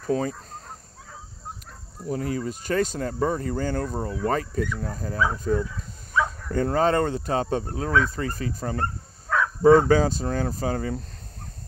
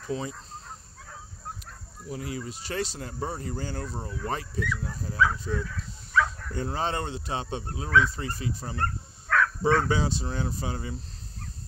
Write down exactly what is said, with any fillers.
point, when he was chasing that bird, he ran over a white pigeon I had out in the field. Ran right over the top of it, literally three feet from it. Bird bouncing around in front of him.